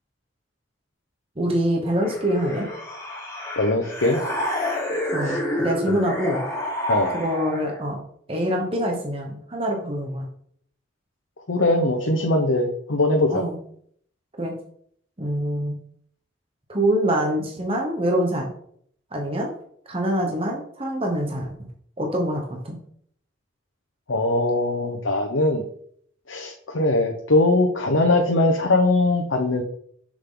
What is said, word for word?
우리 밸런스 게임 할래? 밸런스 게임? 어, 내가 질문하고 어, 그거를 어, A랑 B가 있으면 하나를 고르는 거야. 그래, 뭐 심심한데 한번 해보자. 어, 그래. 음, 돈 많지만 외로운 삶. 아니면 가난하지만 사랑받는 삶. 어떤 거 할 것 같아? 어, 나는, 그래, 또 가난하지만 사랑받는